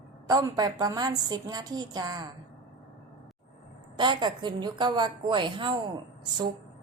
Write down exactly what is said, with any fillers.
ต้มไปประมาณสิบนาทีจ้าแต่ก็ขึ้นอยู่กับว่ากล้วยเฮาสุก